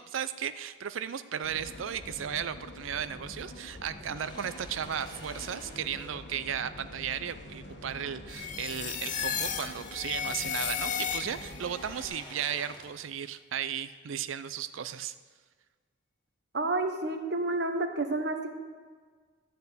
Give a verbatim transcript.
¿sabes qué? Preferimos perder esto y que se vaya la oportunidad de negocios a andar con esta chava a fuerzas queriendo que ella apantallar y, y ocupar el, el, el foco cuando pues ella no hace nada, ¿no? Y pues ya, lo votamos y ya, ya no puedo seguir ahí diciendo sus cosas. Ay, sí, qué mala onda que son así.